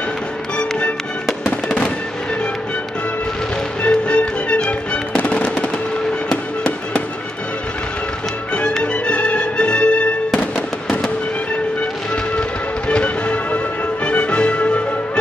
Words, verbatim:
(no speech)